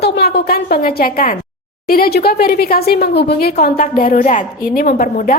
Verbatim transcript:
untuk melakukan pengecekan. Tidak juga verifikasi menghubungi kontak darurat. Ini mempermudah